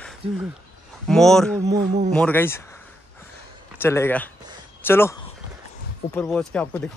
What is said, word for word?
मोर मोर guys चलेगा। चलो ऊपर पहुंच के आपको दिखा